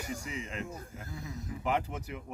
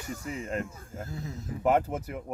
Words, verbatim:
You see, and, yeah. Bart, what's your